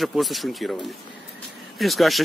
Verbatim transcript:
После шунтирования. Сейчас скажешь,